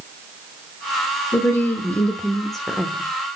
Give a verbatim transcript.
Liberty and independence forever.